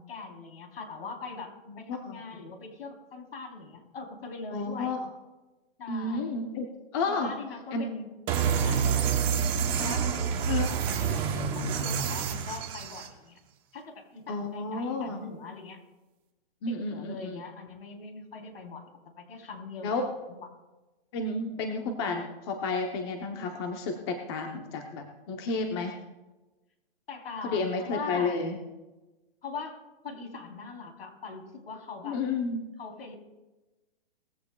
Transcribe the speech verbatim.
แก่นอะไรเงี้ยค่ะแต่ว่าไปแบบไปทำงานหรือว่าไปเที่ยวแบบสั้นๆอะไรเงี้ยเออเคยไปเลอ๋อยด้วยใช่อืมเออก่อนหน้านี้นะก็แอมเป็นแต่ว่าเออแต่ว่าแอมก็ไปบ่อยอย่างเงี้ยถ้าเกิดแบบอีอ๋สานไกลๆอแบบเหนืออะไรเงี้ยอืมติดเหนือเลยอืมอืมอืมอย่างเงี้ยอันเนี้ยไม่ไม่ไม่ค่อยได้ไปบ่อยอาจจะไปแค่ครั้งเดียวแล้ว แค่สองจังหวัดเป็นเป็นไงคุณป่านพอไปเป็นไงบ้างคะความรู้สึกแตกต่างจากแบบกรุงเทพไหมแตกต่าพอดีแอมไม่เคยงเพราะว่า ไปเลยเพราะว่าคนอีสานน่ารักอะป่ารู้สึกว่าเขาแบบอืมเขาเฟรน